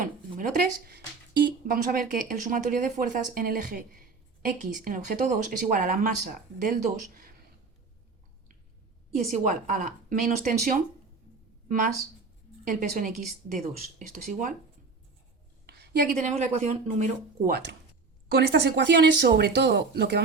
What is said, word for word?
número tres, y vamos a ver que el sumatorio de fuerzas en el eje X en el objeto dos es igual a la masa del dos y es igual a la menos tensión más el peso en X de dos. Esto es igual. Y aquí tenemos la ecuación número cuatro. Con estas ecuaciones, sobre todo, lo que vamos